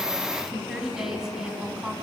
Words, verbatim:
thirty days and we'll